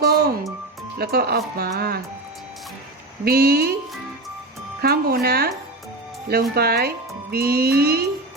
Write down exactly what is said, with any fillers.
ลงแล้วก็ออกมา B ข้างบนนะลงไป B